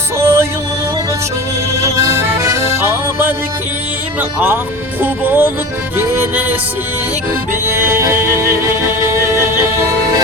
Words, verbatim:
soyun uçur. A balkim akku bolup gelesin be.